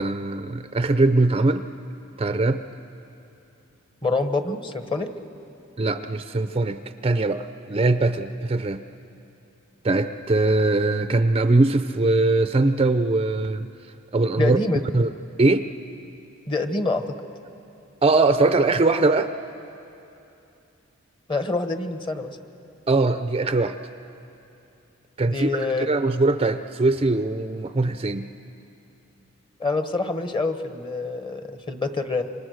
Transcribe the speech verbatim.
اخر ريد بول اتعمل بتاع الراب. مروان بابلو سيمفونيك. لا مش سيمفونيك، التانية بقى اللي هي الباتل باتل راب بتاعت آه، كان ابو يوسف وسانتا وابو دي الانوار. قديمة دي. ايه. دي قديمة أعتقد. اه اه اتفرجت على اخر واحده بقى. آخر واحدة دي من سنة مثلا. اه دي اخر واحده. كان في دي بنت كده آه، مشهوره بتاعت سويسي ومحمود حسين. أنا بصراحة ماليش قوي في ال في الباتل راب.